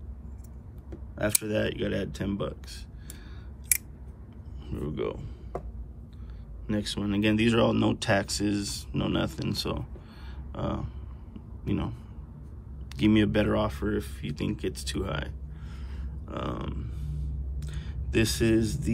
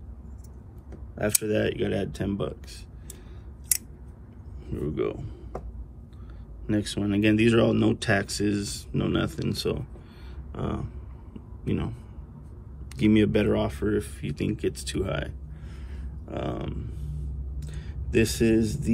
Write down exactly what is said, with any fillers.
As for that, you gotta add ten bucks. Here we go. Next one. Again, these are all no taxes, no nothing. So, uh, you know, give me a better offer if you think it's too high. Um, this is the